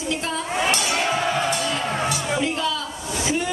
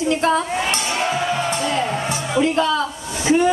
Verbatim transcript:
있습니까? 네, 우리가 그